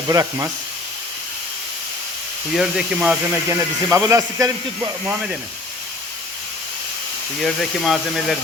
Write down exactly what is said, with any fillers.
bırakmaz. Bu yerdeki malzeme gene bizim. Abi lastikleri bir tut Muhammed Emin. Bu yerdeki malzemeler